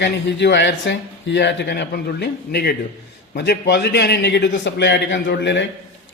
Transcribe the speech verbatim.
ठिकाणी ही जी वायर्स आहे ही या ठिकाणी आपण जोडली निगेटिव्ह, म्हणजे पॉझिटिव्ह आणि निगेटिव्हचं सप्लाय या ठिकाणी जोडलेलं आहे.